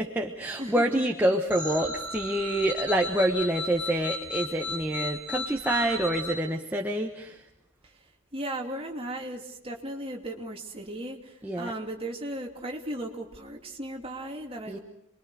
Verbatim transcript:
Where do you go for walks? Do you, like, where you live, is it is it near countryside or is it in a city? Yeah, where I'm at is definitely a bit more city. Yeah. Um, but there's a quite a few local parks nearby that I